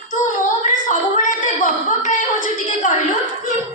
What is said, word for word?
ତୁ ମୋ ଉପରେ ସବୁବେଳେ ଏତେ ବକ ବକ କାଇଁ ହଉଛୁ ଟିକେ କହିଲୁ?